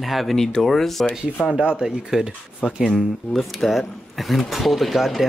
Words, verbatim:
have any doors, but she found out that you could fucking lift that and then pull the goddamn